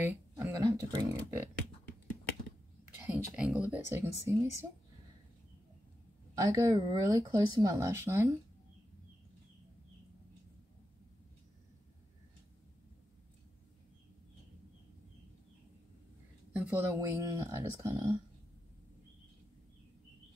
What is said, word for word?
I'm gonna have to bring you a bit, change the angle a bit so you can see me still. I go really close to my lash line. And for the wing, I just kind of